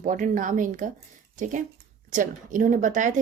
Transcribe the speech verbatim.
Important नाम है इनका, ठीक है। चलो, इन्होंने बताया था